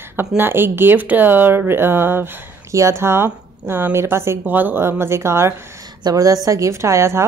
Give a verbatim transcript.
अपना एक गिफ्ट किया था। मेरे पास एक बहुत मज़ेदार ज़बरदस्त सा गिफ्ट आया था